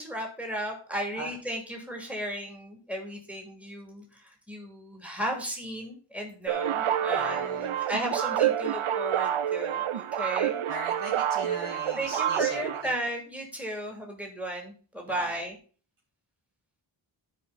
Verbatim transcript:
wrap it up. I Uh, really thank you for sharing everything you you have seen and know. And I have something to look forward to. Okay. all right. Thank you, Tina. You Thank you stay for safe, your okay? time. You too. Have a good one. Bye Bye. bye.